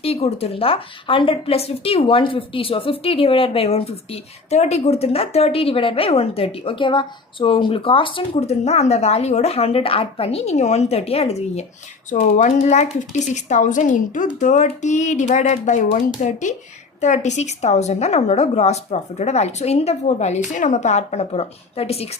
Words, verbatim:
Fifty கொடுத்துருந்தா hundred plus fifty one fifty. So fifty divided by one fifty. Thirty கொடுத்துருந்தா thirty divided by one thirty. ஓகேவா? So உங்களுக்கு constant கொடுத்துருந்தா அந்த வேல்யூவோட hundred add பண்ணி நீங்கள் ஒன் தேர்ட்டியாக எழுதுவீங்க. So one lakh fifty six thousand into thirty divided by one thirty thirty six thousand தான் நம்மளோட கிராஸ் ப்ராஃபிட்டோட வேல்யூ. ஸோ இந்த ஃபோர் வேல்யூஸையும் நம்ம இப்போ ஆட் பண்ண போகிறோம். Thirty six